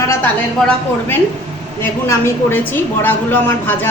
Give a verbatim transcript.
আপনারা তালের বড়া করবেন। দেখুন আমি করেছি, বড়াগুলো আমার ভাজা